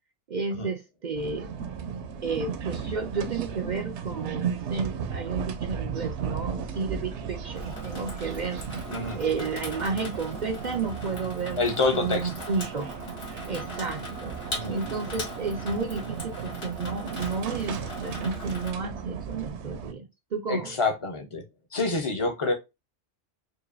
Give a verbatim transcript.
Es, Ajá. este, eh, pues, yo yo tengo que ver, como dicen, hay un dicho en inglés, ¿no? See the big picture. Tengo que ver, Ujú. eh, la imagen completa, no puedo ver El todo el un contexto. punto. Exacto. Entonces, es muy difícil porque no no es la gente no hace eso en estos días, ¿tú cómo ves? Exactamente. Sí, sí, sí, yo creo